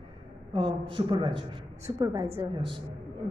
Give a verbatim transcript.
Uh, supervisor. Supervisor. Yes.